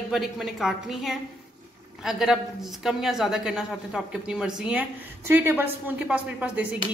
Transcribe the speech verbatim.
बारीक मैंने काटनी है। अगर आप कम या ज्यादा करना चाहते हैं तो आपकी अपनी मर्जी है। थ्री टेबल स्पून के पास मेरे पास देसी घी